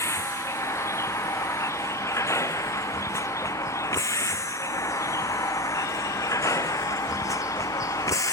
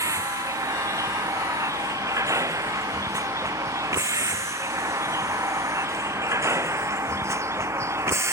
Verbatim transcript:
(no speech)